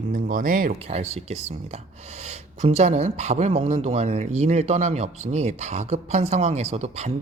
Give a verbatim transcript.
있는 거네 이렇게 알 수 있겠습니다. 군자는 밥을 먹는 동안은 인을 떠남이 없으니 다급한 상황에서도 반